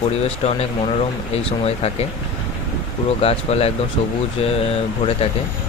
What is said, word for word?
পরিবেশটা অনেক মনোরম এই সময় থাকে, পুরো গাছপালা একদম সবুজ ভরে থাকে।